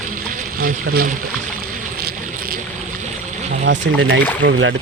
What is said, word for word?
നമസ്കാരം. നവാസിൻ്റെ നൈറ്റ് വ്ലോഗിൽ അടുത്ത